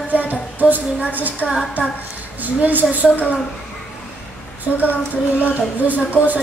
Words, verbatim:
После натиска атак сбился соколом, соколом перелета высоко